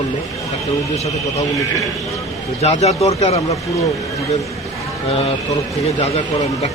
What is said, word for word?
ডাক্তারবাবুদের সাথে কথা বলেছি, যা যা দরকার আমরা পুরো আমাদের তরফ থেকে যা যা করার